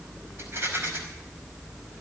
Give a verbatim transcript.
(no speech)